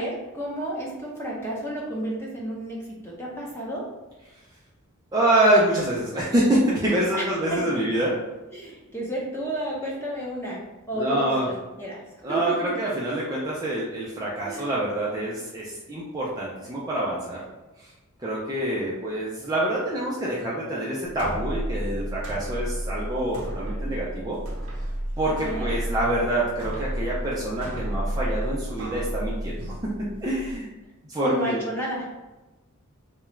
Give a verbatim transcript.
¿Cómo esto un fracaso lo conviertes en un éxito? ¿Te ha pasado? Ay, muchas veces. Diversas veces en mi vida. Qué suertudo, cuéntame una. O no, dos, quieras. No, creo que al final de cuentas el, el fracaso, la verdad, es, es importantísimo para avanzar. Creo que, pues, la verdad tenemos que dejar de tener ese tabú de que el fracaso es algo totalmente negativo. Porque, pues, la verdad, creo que aquella persona que no ha fallado en su vida está mintiendo. Porque... no ha hecho nada.